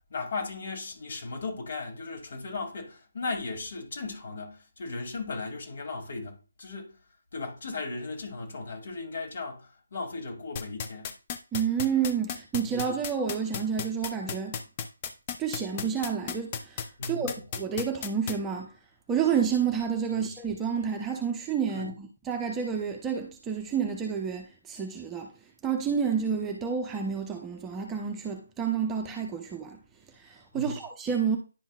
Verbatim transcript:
哪怕今天你什么都不干，就是纯粹浪费，那也是正常的。就人生本来就是应该浪费的，就是对吧？这才是人生的正常的状态，就是应该这样浪费着过每一天。嗯，你提到这个，我又想起来，就是我感觉就闲不下来，就就我我的一个同学嘛，我就很羡慕他的这个心理状态。他从去年大概这个月，这个就是去年的这个月辞职的，到今年这个月都还没有找工作。他刚刚去了，刚刚到泰国去玩，我就好羡慕。